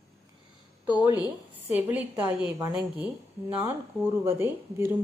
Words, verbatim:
தோழி செவிலித்தாயை வணங்கி நான் கூறுவதை விரும்பி